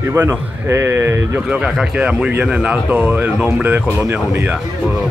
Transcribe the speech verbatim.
Y bueno, eh, yo creo que acá queda muy bien en alto el nombre de Colonias Unidas.